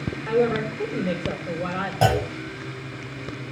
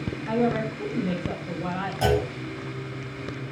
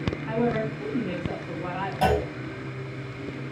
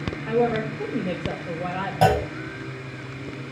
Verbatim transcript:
However, it couldn't makes up for what I did.